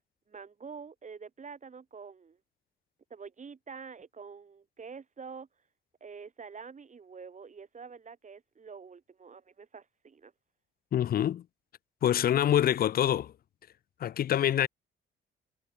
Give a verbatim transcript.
mangú eh, de plátano con cebollita, eh, con queso, eh, salami y huevo. Y eso la verdad que es lo último. A mí me fascina. Ujú. Pues suena muy rico todo. Aquí también hay